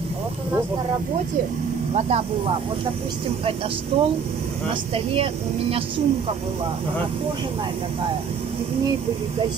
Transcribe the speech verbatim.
Вот у нас на работе вода была. Вот, допустим, это стол. Ага. На столе у меня сумка была. Ага. Она кожаная такая. И в ней были газеты.